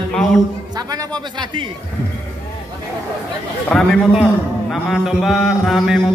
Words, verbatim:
Mau siapa nama Mas Radi? Rame Motor. Nama domba Rame Motor.